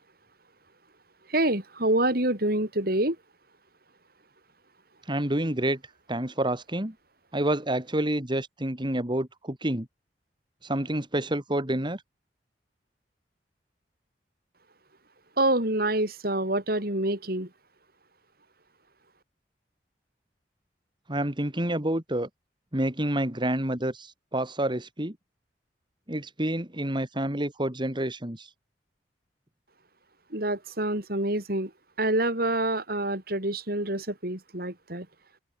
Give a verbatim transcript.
Hey, how are you doing today? I'm doing great. Thanks for asking. I was actually just thinking about cooking something special for dinner. Oh, nice. Uh, what are you making? I am thinking about uh, making my grandmother's pasta recipe. It's been in my family for generations. That sounds amazing. I love uh, uh, traditional recipes like that.